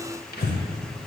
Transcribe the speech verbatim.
(no speech)